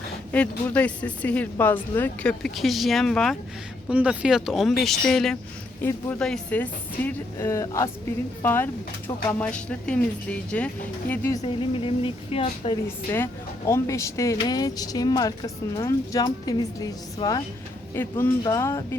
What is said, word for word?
Evet, burada ise sihirbazlı köpük hijyen var. Bunun da fiyatı on beş TL. Evet, burada ise sir e, aspirin var. Çok amaçlı temizleyici. yedi yüz elli milimlik fiyatları ise on beş TL. Çiçeğin markasının cam temizleyicisi var. Evet, bunun da